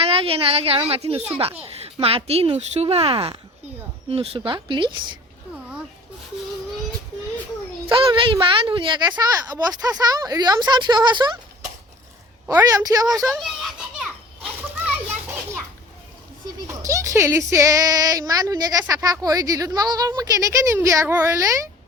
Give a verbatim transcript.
নালাগে নালাগে আৰু মাটি নুচুবা মাটি নুচুবা নুচুবা প্লিজ তই ইমান ধুনীয়াকৈ চাওঁ অৱস্থা চাওঁ ৰিয়ম চাওঁ থিয় হোৱাচোন অ ৰিয়ম থিয় হোৱাচোন কি খেলিছে ইমান ধুনীয়াকৈ চাফা কৰি দিলোঁ তোমালোকক মই কেনেকৈ নিম বিয়া ঘৰলৈ